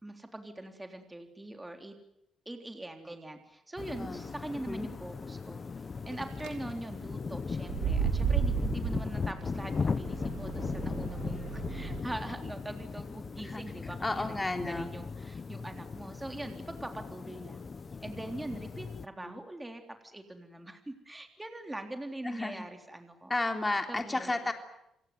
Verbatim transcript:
Ma sa pagitan ng seven thirty or eight eight A-M ganyan. So yun, Ah, sa kanya naman mhm. yung focus ko. And after nun, yun luto siyempre at siyempre hindi hindi mo naman natapos lahat yung linisin mo dun sa nauna mong ha ano tawag dito, gising 'di ba kasi Oo nga nga nandiyan na 'no. rin yung yung anak mo. So yun, ipagpapatuloy lang. And then yun repeat, trabaho ulit tapos ito na naman. Ganun lang, ganun lang yung nangyayari sa ano ko, Tama sa at buhay saka ta ko.